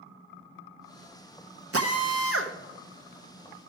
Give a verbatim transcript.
(no speech)